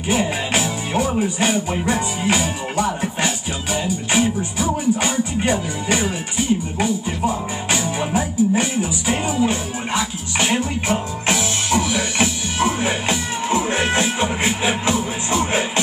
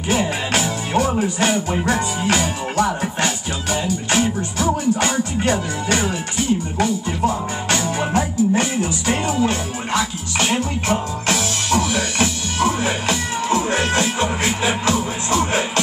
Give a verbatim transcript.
Again, the Oilers have Wayne Gretzky and a lot of fast young men, but Beavers Bruins aren't together. They're a team that won't give up. And one night in May they'll skate away when hockey's Stanley Cup. Who they? Who they? Who they think gonna beat them Bruins? Who they?